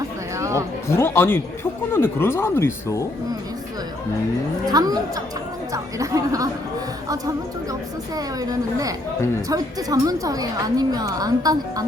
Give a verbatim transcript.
아, 불어? 아니 표 끊는데 그런 사람들이 있어? 응 있어요. 음. 잔문짝 잔문짝 이러면 아 잔문짝이 없으세요 이러는데 음. 절대 잔문짝이 아니면 안, 따, 안